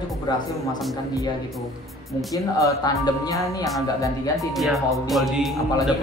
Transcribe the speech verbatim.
Aku berhasil memasangkan dia gitu. Mungkin uh, tandemnya nih yang agak ganti-ganti nih, yeah, holding, holding apalagi